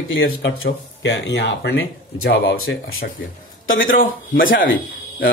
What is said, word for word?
Clear કરશો કે અહીંયા આપણને જવાબ આવશે અશક્ય. તો મિત્રો મજા આવી.